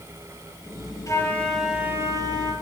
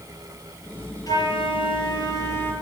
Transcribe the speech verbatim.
(no speech)